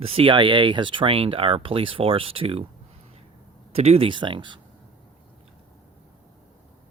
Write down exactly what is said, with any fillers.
the C I A has trained our police force to, to do these things.